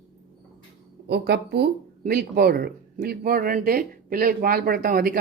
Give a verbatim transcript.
ఒక cup milk powder milk powder అంటే పిల్లలకి పాలు పడతాం అది